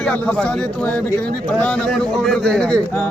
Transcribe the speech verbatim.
ਦੱਸਾਂ ਜੇ ਤੂੰ ਐ ਵੀ ਕਹਿੰਦੀ ਪ੍ਰਧਾਨ ਆਪਾਂ ਨੂੰ ਆਰਡਰ ਦੇਣਗੇ